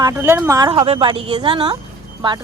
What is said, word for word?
বাটুলের মার হবে বাড়ি গিয়ে, জানো? বাটুল